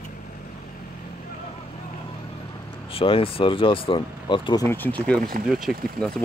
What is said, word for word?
Şahin Sarıcı Aslan. Aktrosun için çeker misin diyor. Çektik. Nasip